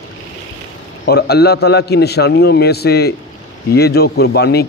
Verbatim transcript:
और अल्लाह ताला की निशानियों में से ये जो कुर्बानी